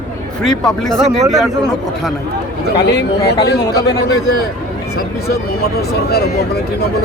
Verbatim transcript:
Free publicity দিয়াৰ কোনো কথা নাই। কালি কালি মমতা বেনাৰ্জী যে ছাব্বিছত মমতাৰ চৰকাৰ হ'ব মানে তৃণমূল